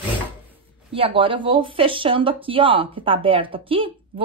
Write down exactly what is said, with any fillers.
E agora eu vou fechando aqui, ó, que tá aberto aqui, vou